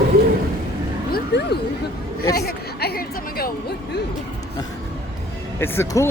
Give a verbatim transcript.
Woohoo! I, I heard someone go, woohoo! It's the coolest.